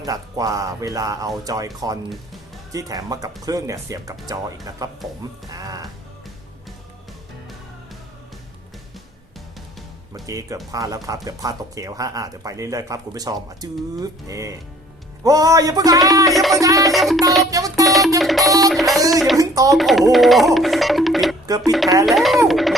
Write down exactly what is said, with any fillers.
นัดกว่าเวลาเอาจอยคอนที่แถมมากับเครื่องเนี่ยเสียบกับจออีกนะครับผมอ่าเมื่อกี้เกือบพลาดแล้วครับเกือบพลาดตกเขียวฮะอ่าเดี๋ยวไปเรื่อยๆครับคุณผู้ชมอ่ะจืดนี่โอ้ยอย่าเพิ่งตกอย่าเพิ่งตกอย่าเพิ่งตกอย่าเพิ่งตกอย่าเพิ่งตกเอออย่าเพิ่งตกโอ้โหเกือบปิดแผลแล้ว